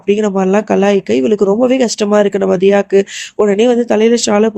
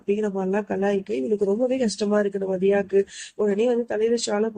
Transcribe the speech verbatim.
அப்படிங்கிற மாதிரிலாம் கலாய்க்க இவளுக்கு ரொம்பவே கஷ்டமா இருக்கு நம்ம தியாக்கு. உடனே வந்து தலையில ஷாலை